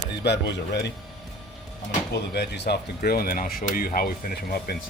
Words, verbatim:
These bad boys are ready. I'm gonna pull the veggies off the grill and then I'll show you how we finish them up inside.